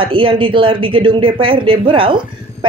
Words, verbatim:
yang digelar di gedung D P R D Berau